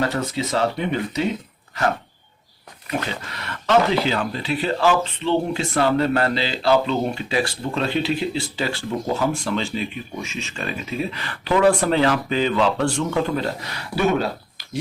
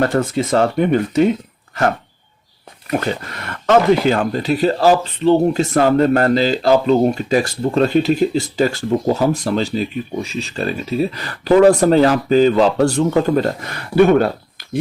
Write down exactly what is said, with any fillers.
Methods के साथ में मिलती है। Okay okay. अब देखिए यहाँ पे, ठीक है, आप लोगों के सामने मैंने आप लोगों की टेक्स्ट बुक रखी, ठीक है। इस टेक्स्ट बुक को हम समझने की कोशिश करेंगे, ठीक है। थोड़ा सा मैं यहाँ पे वापस जूम करके, बेटा देखो बेटा